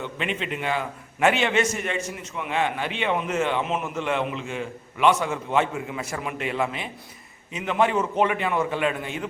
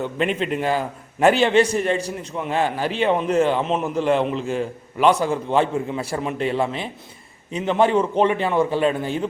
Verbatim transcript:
பெனிஃபிட்டுங்க. நிறைய வேஸ்டேஜ் ஆகிடுச்சுன்னு வச்சுக்கோங்க, நிறைய வந்து அமௌண்ட் வந்து உங்களுக்கு லாஸ் ஆகிறதுக்கு வாய்ப்பு இருக்குது, மெஷர்மெண்ட்டு எல்லாமே. இந்த மாதிரி ஒரு குவாலிட்டியான ஒரு கல்லை எடுங்க. இது